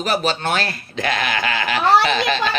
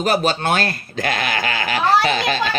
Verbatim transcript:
juga buat Noe. Oh, iya,